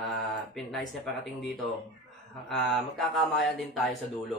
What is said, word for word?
Uh, nais niya parating dito. Uh, magkakamayan din tayo sa dulo.